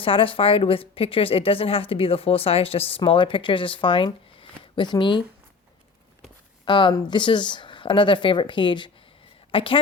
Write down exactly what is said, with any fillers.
satisfied with pictures. It doesn't have to be the full size, just smaller pictures is fine with me. Um, this is another favorite page. I can't